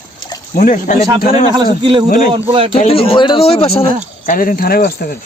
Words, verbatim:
মনে কালে থানায় হালা সুকিলে হুদা অন পোলা এটা ওই পাশে কালে দিন থানায় বসতে